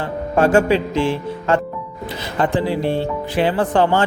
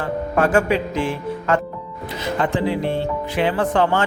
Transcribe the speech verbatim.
పగపెట్టి అతనిని క్షేమ సమా